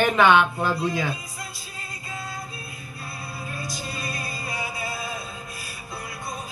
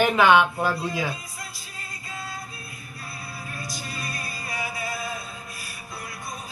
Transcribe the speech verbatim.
Enak lagunya.